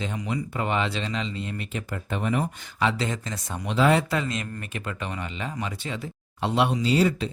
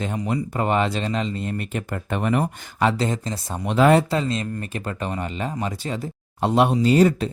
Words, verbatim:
അദ്ദേഹം മുൻ പ്രവാചകനാൽ നിയമിക്കപ്പെട്ടവനോ അദ്ദേഹത്തിൻ്റെ സമുദായത്താൽ നിയമിക്കപ്പെട്ടവനോ അല്ല, മറിച്ച് അത് അള്ളാഹു നേരിട്ട്